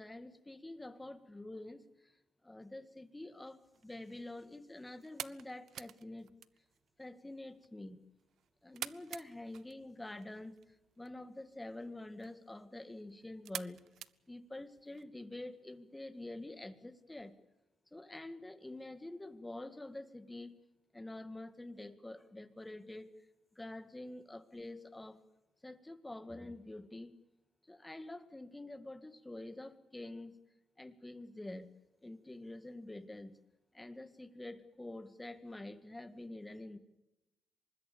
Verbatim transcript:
And speaking about ruins, uh, the city of Babylon is another one that fascinates fascinates me. Uh, you know the Hanging Gardens, one of the seven wonders of the ancient world. People still debate if they really existed. So, and the, imagine the walls of the city, enormous and deco- decorated, guarding a place of such a power and beauty. So I love thinking about the stories of kings and queens there, intrigues and battles, and the secret codes that might have been hidden in.